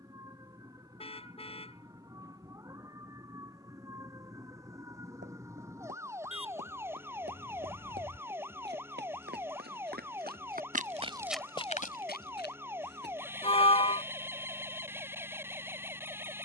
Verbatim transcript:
(no speech)